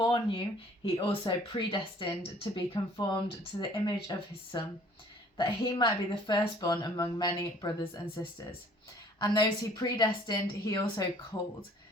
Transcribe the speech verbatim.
foreknew, he also predestined to be conformed to the image of his Son, that he might be the firstborn among many brothers and sisters. And those he predestined, he also called.